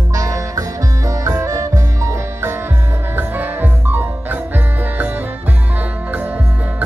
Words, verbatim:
(no speech)